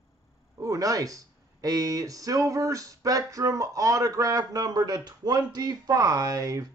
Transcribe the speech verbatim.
Ooh, nice. A silver Spectrum autograph number to twenty-five